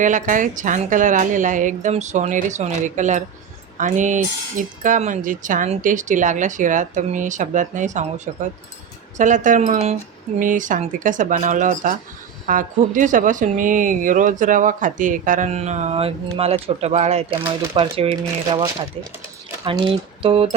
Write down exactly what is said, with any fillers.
याला काय छान कलर आलेला आहे, एकदम सोनेरी सोनेरी कलर आणि इतका म्हणजे छान टेस्टी लागला शिरा तर मी शब्दात नाही सांगू शकत. चला तर मग मी सांगते कसा बनवला होता. हा खूप दिवसापासून मी रोज रवा खाते कारण मला छोटं बाळ आहे त्यामुळे दुपारच्या वेळी मी रवा खाते आणि तो